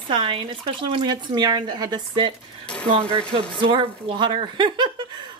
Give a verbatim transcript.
sign, especially when we had some yarn that had to sit longer to absorb water.